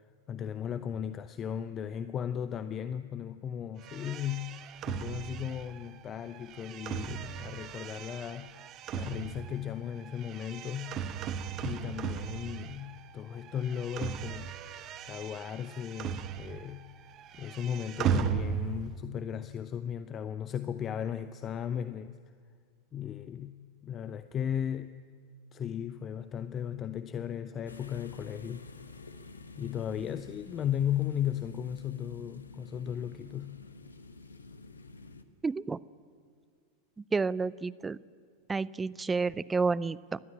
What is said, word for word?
mantenemos la comunicación. De vez en cuando también nos ponemos como, sí, como así como nostálgicos y a recordar la, las risas que echamos en ese momento. Y también todos estos logros como graduarse, eh, esos momentos también súper graciosos mientras uno se copiaba en los exámenes. Y la verdad es que sí, fue bastante, bastante chévere esa época de colegio. Y todavía sí mantengo comunicación con esos dos, con esos dos loquitos. Quedó loquito. Ay, qué chévere, qué bonito.